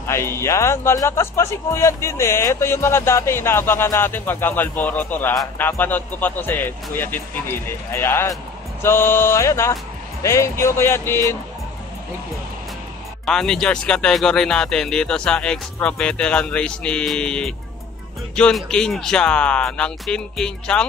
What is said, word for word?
Ayan, malakas pa si Kuya din eh. Ito yung mga dati inaabangan natin pagka Marlboro to ha. Napanood ko pa to si Kuya din pinili. Ayan. So, ayun ha. Thank you Kuya din. Thank you. Managers category natin dito sa ex-pro veteran race ni Jun Kincha ng Team Kincha.